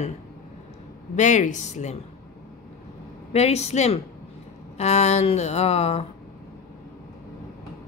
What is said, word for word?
very slim, very slim, and uh,